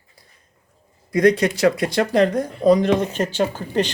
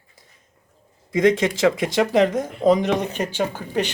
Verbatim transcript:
Bir de ketçap. Ketçap nerede? on liralık ketçap kırk beş